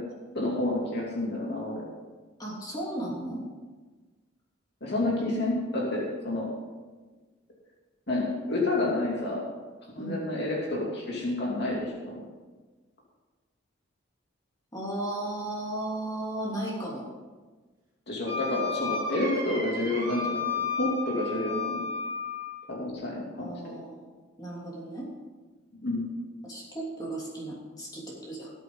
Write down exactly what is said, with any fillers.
の方な気がすんだよな、俺。あ、そうなの？そんな気せん？だって、その、何？歌がないさ、完全なエレクトロを聴く瞬間ないでしょ。あー、ないかも。でしょ、だからそのエレクトロが重要なんじゃなくて、ポップが重要なの。多分さえのかもしれない。なるほどね。うん。私、ポップが好きな、好きってことじゃん。